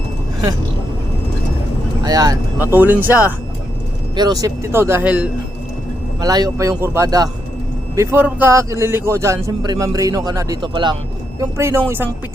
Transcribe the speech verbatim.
Ayan, matulin siya. Pero safety to dahil malayo pa yung kurbada. Before ka liliko dyan, siyempre mamreno ka na dito pa lang. Yung prenong isang